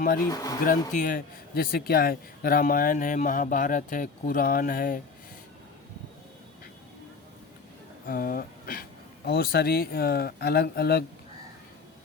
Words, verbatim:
हमारी ग्रंथ है, जैसे क्या है, रामायण है, महाभारत है, कुरान है, और सारी अलग अलग